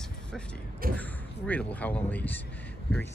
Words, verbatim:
fifty. Incredible how long these very